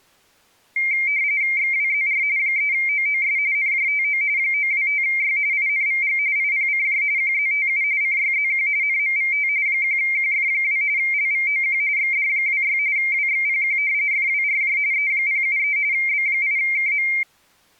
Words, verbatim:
(no speech)